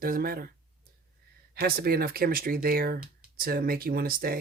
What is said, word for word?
Doesn't matter. Has to be enough chemistry there to make you want to stay.